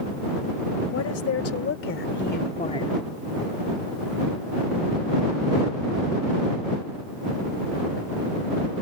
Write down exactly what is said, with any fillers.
"What is there to look at?" he inquired.